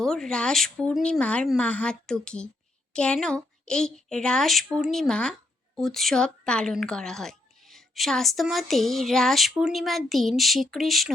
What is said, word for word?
ও রাস পূর্ণিমার মাহাত্ম্য কী? কেন এই রাস পূর্ণিমা উৎসব পালন করা হয়? শাস্ত্রমতে রাস পূর্ণিমার দিন শ্রীকৃষ্ণ